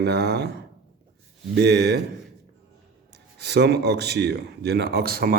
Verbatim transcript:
ના બે સમઅક્ષીય જેના અક્ષ સમાન